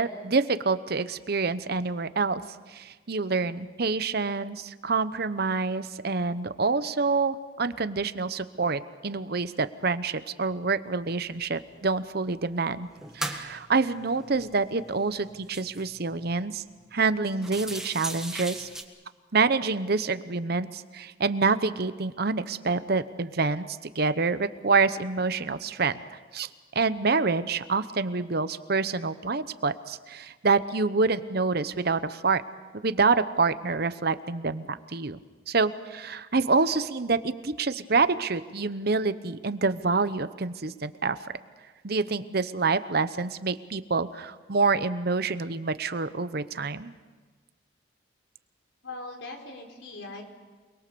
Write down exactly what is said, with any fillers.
difficult to experience anywhere else. You learn patience, compromise, and also unconditional support in ways that friendships or work relationship don't fully demand. I've noticed that it also teaches resilience, handling daily challenges, managing disagreements, and navigating unexpected events together requires emotional strength. And marriage often reveals personal blind spots that you wouldn't notice without a fart, without a partner reflecting them back to you. So I've also seen that it teaches gratitude, humility, and the value of consistent effort. Do you think these life lessons make people more emotionally mature over time? Well, definitely.